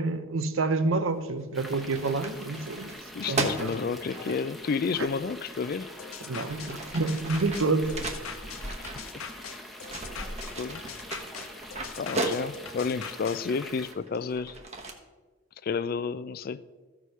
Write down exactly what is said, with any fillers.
os estádios de Marrocos. Eu já estou aqui a falar. Isto de Marrocos é que era. Tu irias para Marrocos para ver? Não, de todo. Pá, olha, em Portugal seria fixe, por acaso ver. Se calhar, não sei.